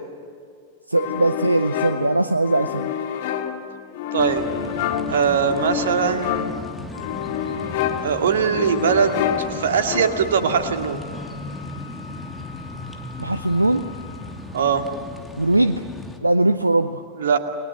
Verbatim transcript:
طيب آه مثلا قول لي بلد في آسيا بتبدأ بحرف النون. اه النرويج؟ لا النرويج في أوروبا. لا